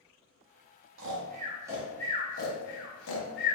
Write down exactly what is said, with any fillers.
(no speech)